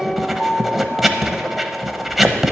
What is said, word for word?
(no speech)